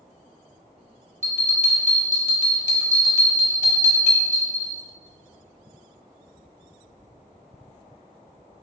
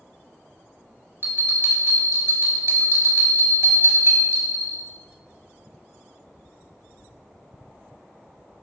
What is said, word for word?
(no speech)